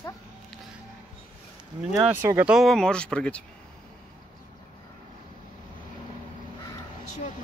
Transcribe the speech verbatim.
Все? У меня все готово, можешь прыгать. Че это?